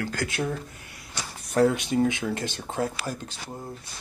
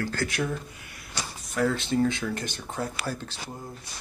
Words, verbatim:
New picture, fire extinguisher in case their crack pipe explodes.